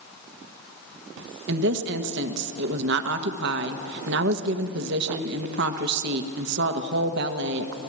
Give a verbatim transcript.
In this instance, it was not occupied, and I was given position in prompter seat and saw the whole ballet.